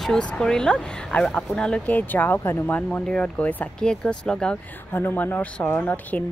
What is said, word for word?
choose কৰি লওক আৰু আপোনালোকে যাওক হনুমান মন্দিৰত গৈ চাকি এগছ লগাওক হনুমানৰ চৰণত